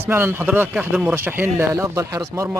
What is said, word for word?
سمعنا ان حضرتك احد المرشحين لافضل حارس مرمى